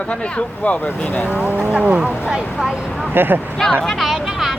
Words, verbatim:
ท่านในซุกว่าแบบนี้นะเอาใส่ไฟเนาะเจ้าจะไหนจะหัน